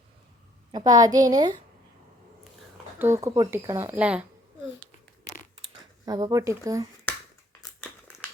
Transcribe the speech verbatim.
അപ്പോൾ ആദ്യം അതിന് തൂക്ക് പൊട്ടിക്കണം അല്ലേ? അപ്പോൾ പൊട്ടിക്ക്.